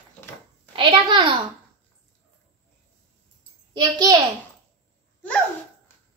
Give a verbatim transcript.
एटा कौन ये किए